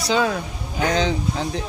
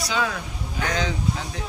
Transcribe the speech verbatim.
Sir, ayan, andi,